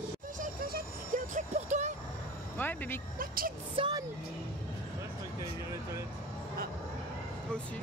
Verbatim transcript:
Clochette, Clochette, il y a un truc pour toi. Ouais, bébé. La kitty sonne. Ouais, je crois que t'allais dire les toilettes. Ah, aussi.